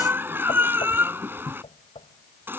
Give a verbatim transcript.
(no speech)